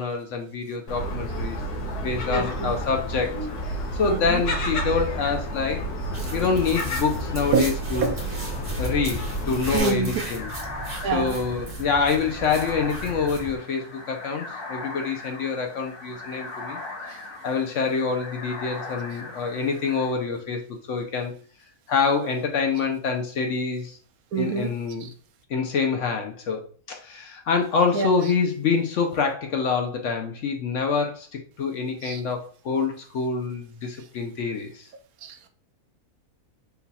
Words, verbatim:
and video documentaries based on our subjects. So then she told us like we don't need books nowadays to read to know anything. Yeah. So yeah, I will share you anything over your Facebook accounts. Everybody send your account username to me. I will share you all the details and uh, anything over your Facebook, so you can have entertainment and studies in in Mm-hmm. in same hand. So and also Yeah. he's been so practical all the time. He never stick to any kind of old school discipline theories.